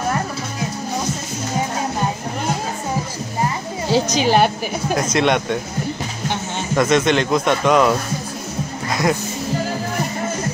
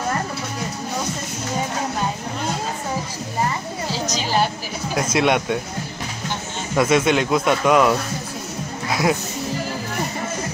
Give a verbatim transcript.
Porque no sé si es de maíz o chilate. Es chilate. Es chilate. Ajá. Entonces se le gusta a todos.